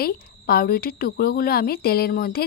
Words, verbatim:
এই পাউরুটির টুকরোগুলো আমি তেলের মধ্যে